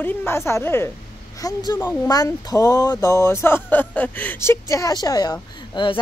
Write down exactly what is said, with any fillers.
조림마사를 한 주먹만 더 넣어서 식재하셔요. 어,